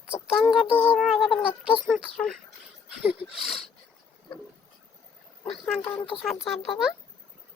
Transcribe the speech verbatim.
chicken যদি হয়ে যাবে লেগ পিস মাশরুম এখন তো সজ্জা দেবে